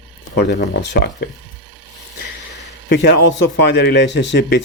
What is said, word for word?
for the normal shock wave. We can also find a relationship between